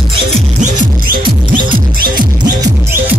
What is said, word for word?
(no speech)